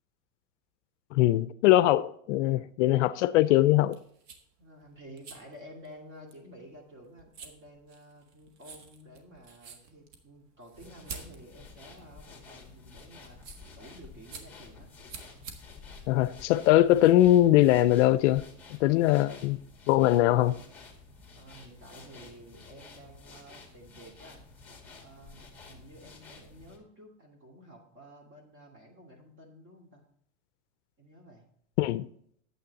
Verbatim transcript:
Ừ. Hello Hậu, ừ, giờ này học sắp ra trường như Hậu. À, hiện tại là em đang ờ, chuẩn bị ra trường á anh. Em đang ờ, ôn để mà thi còn tiếng năm nữa thì em sẽ ờ, hoàn thành để mà đủ điều kiện để ra trường á. À, sắp tới có tính đi làm ở đâu chưa? Tính ờ, vô ngành nào không? Ờ, hiện tại thì em đang ờ, tìm việc á anh. Ờ, hình như em em nhớ lúc trước anh cũng học ờ, bên ờ, mảng công nghệ thông tin đúng không ta? Em nhớ vậy. Ừ.